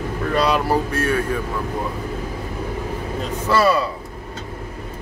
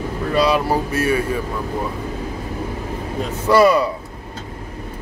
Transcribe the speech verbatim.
Pretty automobile here, my boy. Yes, sir.